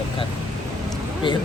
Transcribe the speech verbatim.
ครับ